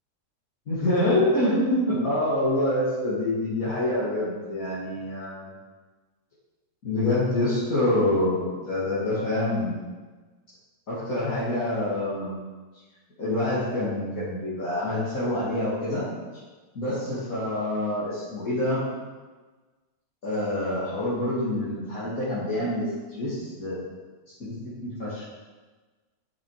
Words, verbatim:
اه والله يا اسطى، دي دي دي حقيقة بجد يعني. آم، بجد يا اسطى، ده ده ده فاهم اكتر حاجة. الواحد كان كان بيبقى عامل حسابه عليها وكده. بس فا اسمه ايه ده؟ أه حوار برضو ان الامتحانات ده كان بيعمل ستريس، ستريس كتير فشخ.